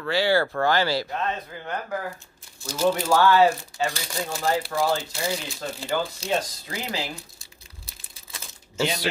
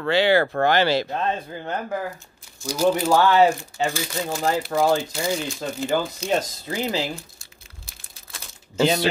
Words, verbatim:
Rare Primate. Guys, remember, we will be live every single night for all eternity, so if you don't see us streaming, D M me